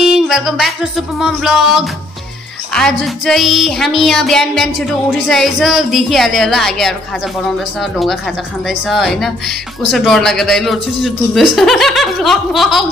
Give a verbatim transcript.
Welcome back to super मम blog. आज चाहिँ हामी यहाँ बिहान बिहान छिटो उठिसकेको छ, देखिहाल्यो होला आगेहरू खाजा बनाउँदैछ, ढोंगा खाजा खाँदैछ हैन। कसो डर लागेर लो छिटो छिटो थुन्दैछ।